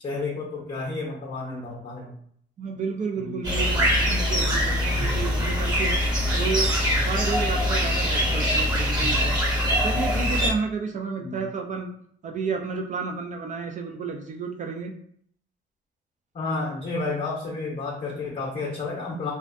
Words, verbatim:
चेहरे को तो क्या ही मतलब आनंद आता है। हाँ बिल्कुल बिल्कुल हमें कभी समय मिलता है तो अपन अभी अपना जो प्लान अपन ने बनाया है इसे बिल्कुल एग्जीक्यूट करेंगे। हाँ जी भाई, आपसे भी बात करके काफी अच्छा लगा। हम